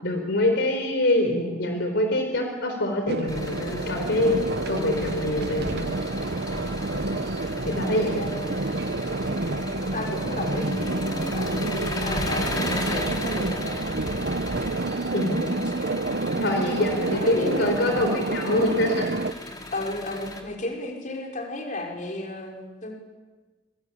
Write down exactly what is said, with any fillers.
được mấy cái nhận được mấy cái job offer thì mình coi cái công việc cần gì sẽ nhận thôi. Thì ta thấy vậy. Ta cũng đồng ý. Thôi vậy giờ mình đi kiếm coi có công việc nào không ta. Ừ, mày kiếm việc chứ tao thấy làm gì